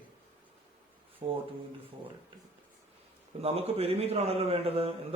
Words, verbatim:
Four two into four ഇട്ട് നമുക്ക് perimeter ആണല്ലോ വേണ്ടത്.